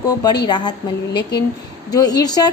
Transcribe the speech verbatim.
को बड़ी राहत मिली। लेकिन जो ईर्ष्या